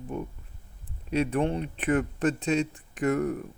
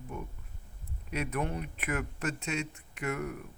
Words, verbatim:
Bon. Et donc, euh, peut-être que